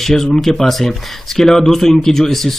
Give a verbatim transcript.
Shares उनके पास हैं। इसके अलावा दोस्तों इनकी जो